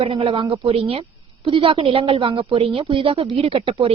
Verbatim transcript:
வாங்க போறீங்க, புதிதாக நிலங்கள் வாங்க போறீங்க, புதிதாக வீடு கட்ட போறீங்க.